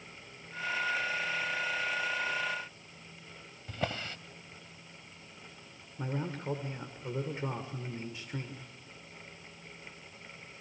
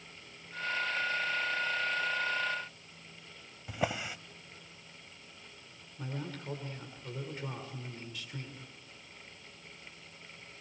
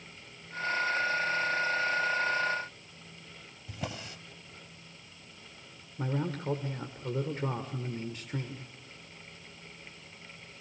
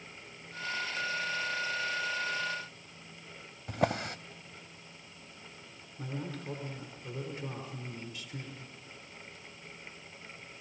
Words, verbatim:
My route called me up a little drop from the main stream.